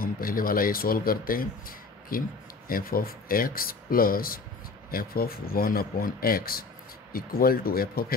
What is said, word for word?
हम पहले वाला ये सॉल्व करते हैं कि F of x plus F of one upon x equal to F of